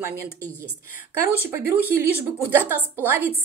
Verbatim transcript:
момент и есть. Короче, поберухи лишь бы куда-то сплавиться.